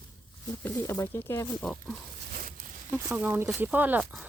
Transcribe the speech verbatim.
ไปรีเอาใบแก้ๆมันออกเอาเงานี่กับสีพ่อละ